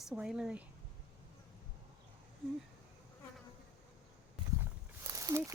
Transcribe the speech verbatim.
สวยเลยนี่